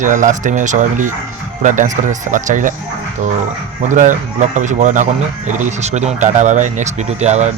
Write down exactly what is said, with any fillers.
Last টাইমে সবাই মিলে পুরো ড্যান্স করে বাচ্চাগুলো। তো বন্ধুরা ব্লগটা বেশি বড় না করলে এদিকে শেষ করে দিন। টাটা বাই বাই, নেক্সট ভিডিওতে আবার